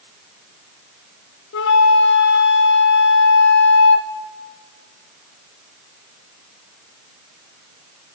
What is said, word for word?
(no speech)